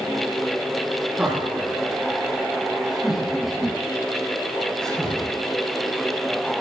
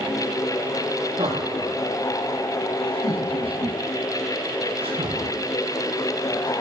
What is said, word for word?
(no speech)